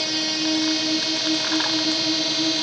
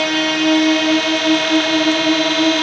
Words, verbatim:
(no speech)